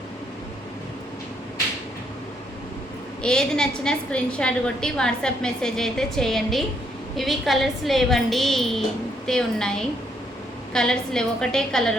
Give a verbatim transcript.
ఏది నచ్చినా screen shot కొట్టి వాట్సాప్ మెసేజ్ అయితే చేయండి. ఇవి కలర్స్ లేవండి, ఇంతే ఉన్నాయి, కలర్స్ లేవు, ఒకటే కలర్.